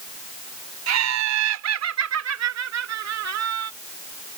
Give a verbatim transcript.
(no speech)